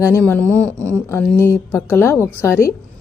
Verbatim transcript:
కానీ మనము అన్ని పక్కల ఒకసారి